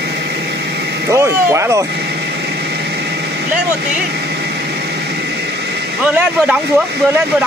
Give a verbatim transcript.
Ôi, quá rồi. Lên một tí. Vừa lên vừa đóng xuống, vừa lên vừa đóng.